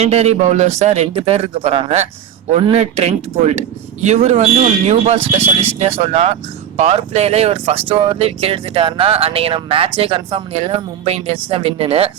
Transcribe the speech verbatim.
Secondary பவுலர்ஸா ரெண்டு பேர் இருக்க போறாங்க. ஒன்னு ட்ரெண்ட் போல்ட், இவர் வந்து ஒரு நியூ பால் ஸ்பெஷலிஸ்ட்னே சொல்லலாம். பவர் பிளேல ஒரு ஃபர்ஸ்ட் ஓவர்லேயே விக்கெட் எடுத்துட்டாருன்னா அன்னைக்கு நம்ம மேட்சே கன்ஃபார்ம் பண்ணிடலாம் மும்பை இந்தியன்ஸ் தான் வின்னு.